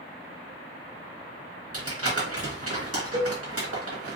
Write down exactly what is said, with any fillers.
(no speech)